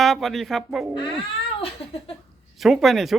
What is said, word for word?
ครับสวัสดีครับอ้าวชุกไปนี่ชุก